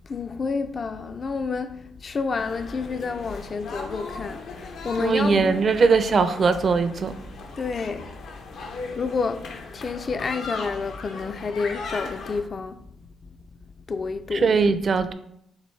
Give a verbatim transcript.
不会吧？那我们吃完了继续再往前走走看。我们要沿着这个小河走一走。对，如果天气暗下来了，可能还得找个地方躲一躲。睡一觉